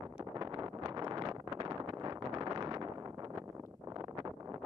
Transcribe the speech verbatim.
(no speech)